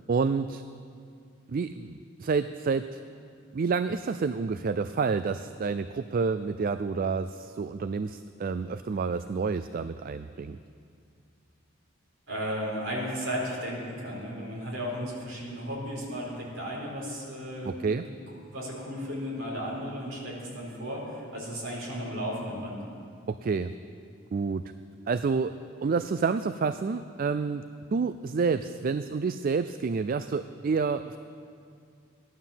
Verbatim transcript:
Und wie, seit, seit wie lange ist das denn ungefähr der Fall, dass deine Gruppe, mit der du das so unternimmst, ähm, öfter mal was Neues damit einbringt? Äh, eigentlich seit ich denken kann. Ne? Man hat ja auch so verschiedene Hobbys. Mal entdeckt der eine was, Okay. äh, was er cool findet, mal der andere und schlägt es dann vor. Also es ist eigentlich schon am laufenden Band. Okay, gut. Also, um das zusammenzufassen, ähm, du selbst, wenn es um dich selbst ginge, wärst du eher